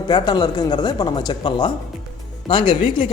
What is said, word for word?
பேட்டர்னில் இருக்குங்கிறத இப்போ நம்ம செக் பண்ணலாம். நான் இங்கே வீக்லி